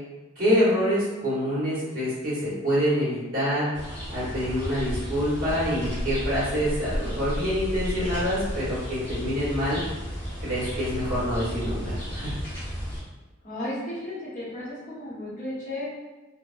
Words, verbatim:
¿Qué errores comunes crees que se pueden evitar al pedir una disculpa y qué frases, a lo mejor bien intencionadas, pero que terminen mal, crees que es mejor no decir nunca? Ay, es que fíjate que hay frases como muy cliché